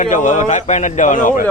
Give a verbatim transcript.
જવું હવે સાહેબ પાસે નથી જવાનું.